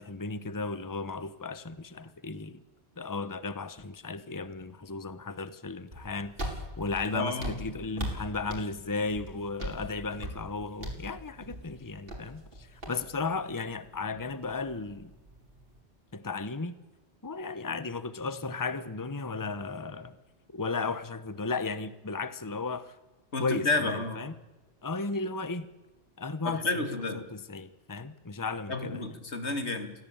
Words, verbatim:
فهمني كده، واللي هو معروف بقى عشان مش عارف ايه. ده اه ده غاب عشان مش عارف ايه، من المحظوظه ما حضرتش الامتحان. والعيال بقى مثلا اه تيجي تقول لي الامتحان بقى عامل ازاي، وادعي بقى ان يطلع هو هو يعني حاجات من دي يعني، فاهم. بس بصراحه يعني على جانب بقى ال- التعليمي، هو يعني عادي، ما كنتش اشطر حاجه في الدنيا ولا ولا اوحش حاجه في الدنيا، لا يعني بالعكس، اللي هو كنت كويس متابع كمان، اه. فاهم. اه يعني اللي هو ايه، طب حلو أربعة وتسعين صدقني. خمسة وتسعين، فاهم، مش اعلى من كده طب يعني. صدقني جامد.